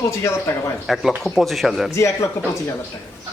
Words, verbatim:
পঁচিশ হাজার টাকা ভাই। এক লক্ষ পঁচিশ হাজার। জি এক লক্ষ পঁচিশ হাজার টাকা।